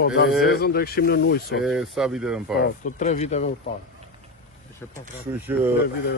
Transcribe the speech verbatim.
Da zezën dhe këshim në nuj sot. E sa vite dhe më parë? Po, të tre vite dhe më parë. Kështu që